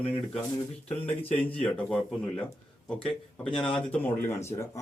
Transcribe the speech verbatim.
എടുക്കാം. നിങ്ങൾക്ക് ഇഷ്ടമുണ്ടെങ്കിൽ ചേഞ്ച് ചെയ്യാം കേട്ടോ, കുഴപ്പമൊന്നുമില്ല. ഓക്കെ, അപ്പൊ ഞാൻ ആദ്യത്തെ മോഡൽ കാണിച്ചു തരാം.